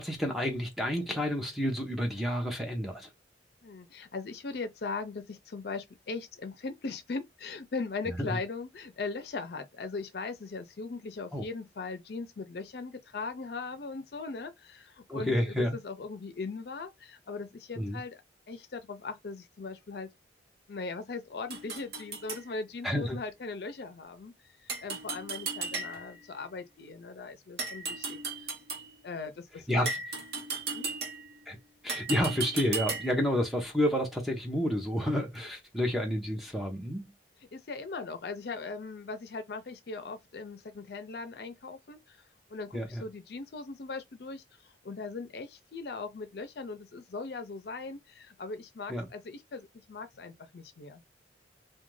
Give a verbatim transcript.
sich denn eigentlich dein Kleidungsstil so über die Jahre verändert? Hm, also, ich würde jetzt sagen, dass ich zum Beispiel echt empfindlich bin, wenn meine Kleidung, äh, Löcher hat. Also, ich weiß, dass ich als Jugendliche auf Oh. jeden Fall Jeans mit Löchern getragen habe und so, ne? Und Okay, dass ja. es auch irgendwie in war, aber dass ich jetzt Mhm. halt echt da drauf achte, dass ich zum Beispiel halt na ja, was heißt ordentliche Jeans, aber dass meine Jeanshosen halt keine Löcher haben. Ähm, vor allem, wenn ich halt dann, äh, zur Arbeit gehe, ne? Da ist mir das schon wichtig, äh, dass das Ja, halt f hm? ja, verstehe, ja. Ja, genau, das war früher war das tatsächlich Mode, so Löcher in den Jeans zu haben. Mhm. Ist ja immer noch. Also, ich habe ähm, was ich halt mache, ich gehe oft im Secondhand-Laden einkaufen und dann gucke Ja, ich so ja. die Jeanshosen zum Beispiel durch und da sind echt viele auch mit Löchern und es ist soll ja so sein, aber ich mag's Ja. also, ich persönlich mag's einfach nicht mehr.